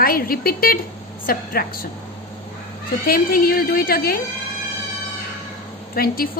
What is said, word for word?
by repeated subtraction. So same thing, you will do it again. twenty-four